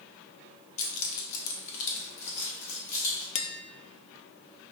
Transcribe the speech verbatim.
(no speech)